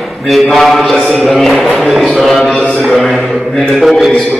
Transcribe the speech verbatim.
nei bar c'è assembramento, nei ristoranti c'è assembramento, nelle poche discoteche